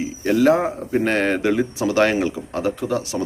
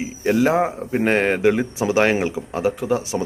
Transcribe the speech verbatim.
എല്ലാ പിന്നെ ദളിത് സമുദായങ്ങൾക്കും അധകൃത